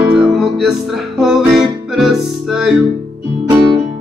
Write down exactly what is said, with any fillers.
Замок, где страховые простают.